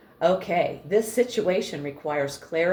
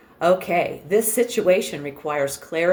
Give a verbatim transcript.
Okay, this situation requires clarity.